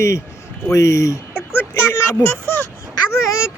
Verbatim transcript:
ওই আবু